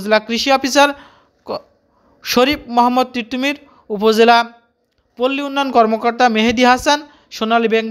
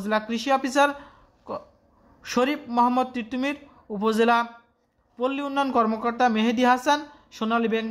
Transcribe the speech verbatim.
উপজেলা কৃষি অফিসার শরীফ মোহাম্মদ তিতুমির, উপজেলা পল্লী উন্নয়ন কর্মকর্তা মেহেদি হাসান, সোনালী ব্যাংক